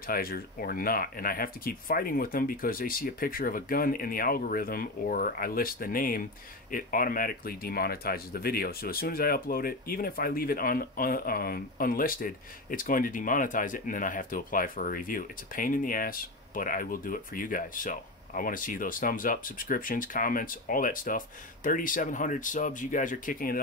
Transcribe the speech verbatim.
advertisers or not, and I have to keep fighting with them because they see a picture of a gun in the algorithm or I list the name, it automatically demonetizes the video. So as soon as I upload it, even if I leave it on un, um, unlisted, it's going to demonetize it, and then I have to apply for a review. It's a pain in the ass, but I will do it for you guys. So I want to see those thumbs up, subscriptions, comments, all that stuff. thirty-seven hundred subs, you guys are kicking it up.